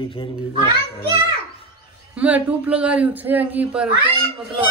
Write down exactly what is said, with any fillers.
मैं टूप लगा रही हूँ की पर कोई मतलब